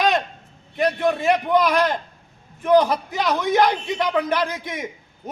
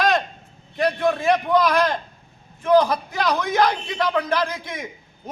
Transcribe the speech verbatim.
है कि जो रेप हुआ है, जो हत्या हुई है अंकिता भंडारी की,